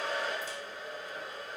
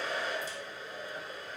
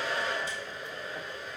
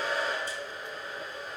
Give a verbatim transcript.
(no speech)